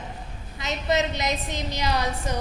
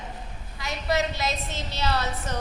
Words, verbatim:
hyperglycemia also.